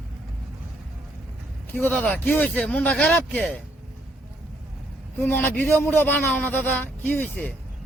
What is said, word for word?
কি গো দাদা, কি হয়েছে? মনটা খারাপ কে? তুমি মনে ভিডিও মুডিও বানাও না দাদা, কি হয়েছে?